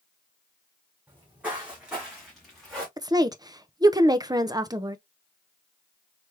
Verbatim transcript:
It's late. You can make friends afterward.